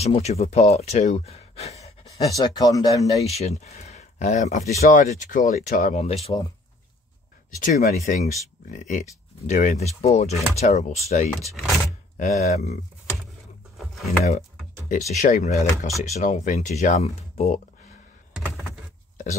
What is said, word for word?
so much of a part two as a condemnation. Um, I've decided to call it time on this one. There's too many things it's doing. This board's in a terrible state. Um, you know, it's a shame really, because it's an old vintage amp, but